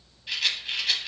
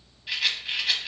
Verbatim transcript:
(no speech)